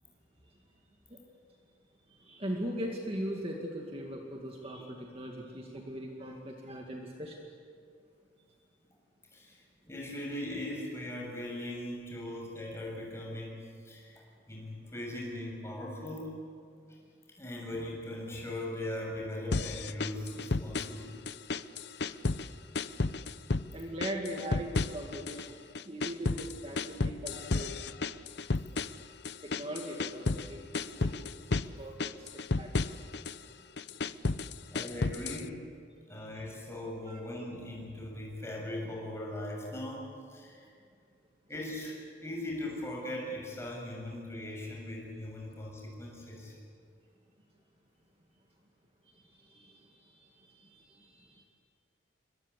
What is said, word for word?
And who gets to use the ethical framework for those powerful technology? It feels like a very complex and urgent discussion. It really is. We are building tools that are becoming increasingly powerful, and we need to ensure they are developed and used responsibly. I'm glad we're having this conversation. It's easy to just passively consume technology without really thinking about its impact. I agree. Uh, it's so woven into the fabric of our lives now. It's easy to forget it's a human creation with human consequences.